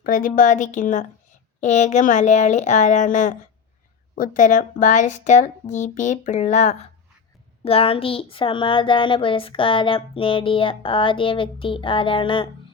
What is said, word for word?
പ്രതിപാദിക്കുന്ന ഏക മലയാളി ആരാണ്? ഉത്തരം barrister G P Pillai. Gandhi സമാധാന പുരസ്കാരം നേടിയ ആദ്യ വ്യക്തി ആരാണ്?